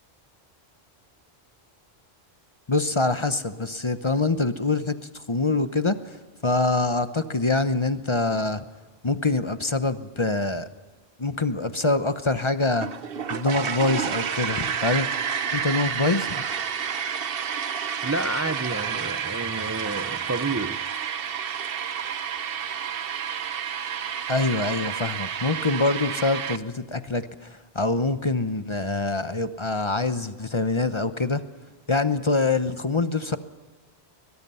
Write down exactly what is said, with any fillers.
بص، على حسب. بس طالما انت بتقول حتة خمول وكده، فأعتقد يعني ان انت ممكن يبقى بسبب ممكن يبقى بسبب اكتر حاجة نومك بايظ او كده. عارف انت نومك بايظ. لا عادي يعني، آه، طبيعي. ايوه ايوه فاهمك. ممكن برضو بسبب تظبيطة اكلك، او ممكن آه، يبقى عايز فيتامينات او كده. يعني ط- الخمول ده بسبب